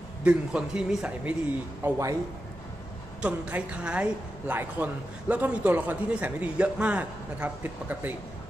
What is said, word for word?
ดึงคนที่นิสัยไม่ดีเอาไว้จนท้ายๆหลายคนแล้วก็มีตัวละครที่นิสัยไม่ดีเยอะมากนะครับผิดปกติ